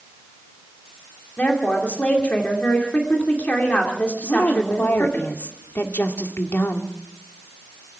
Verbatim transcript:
Therefore, the slave trader very frequently carried out this deception with purpose that justice be done.